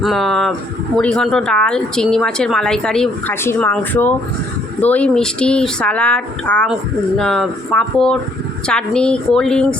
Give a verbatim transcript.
মুড়িঘণ্ট, ডাল, চিংড়ি মাছের মালাইকারি, খাসির মাংস, দই, মিষ্টি, সালাড, আম, পাঁপড়, চাটনি, কোল্ড ড্রিঙ্কস,